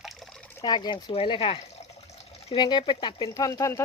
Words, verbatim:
รากอย่างสวยเลยค่ะพี่เพลงก็ไปตัดเป็นท่อนท่อน